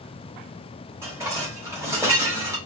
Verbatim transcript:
(no speech)